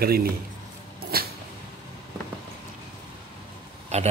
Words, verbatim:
ini ada